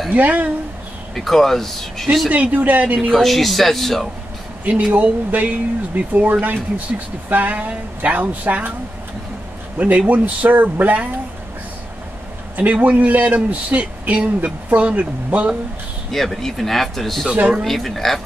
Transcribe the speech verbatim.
Yeah. Because she Didn't they do that in the old days? Because she said so. In the old days, before nineteen sixty-five, down south, when they wouldn't serve blacks, and they wouldn't let them sit in the front of the bus. Yeah, but even after the civil, even after